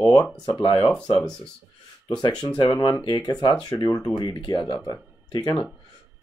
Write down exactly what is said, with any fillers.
और supply of services. तो section seven one ए के साथ शेड्यूल टू रीड किया जाता है, ठीक है ना।